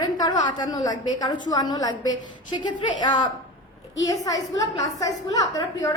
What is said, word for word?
কারো আটান্ন লাগবে, কারো চুয়ান্ন লাগবে, সেক্ষেত্রে ইএস সাইজগুলো প্লাস সাইজগুলো আপনারা প্রিয়